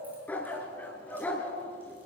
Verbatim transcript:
(no speech)